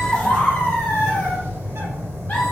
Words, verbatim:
(no speech)